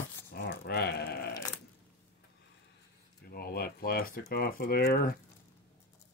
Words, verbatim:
All right. Get all that plastic off of there.